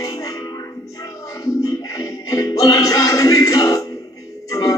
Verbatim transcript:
Well, I tried to be tough.